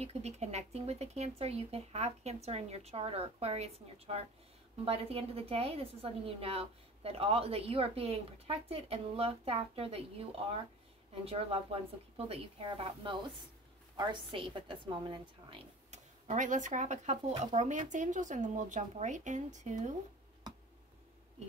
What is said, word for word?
You could be connecting with the Cancer. You could have Cancer in your chart or Aquarius in your chart. But at the end of the day, this is letting you know that all that you are being protected and looked after, that you are and your loved ones, the people that you care about most, are safe at this moment in time. All right, let's grab a couple of romance angels and then we'll jump right into